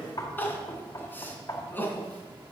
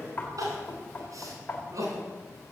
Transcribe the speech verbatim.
(no speech)